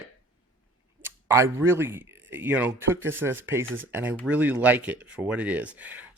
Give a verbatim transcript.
I really, you know, took this in its paces, and I really like it for what it is.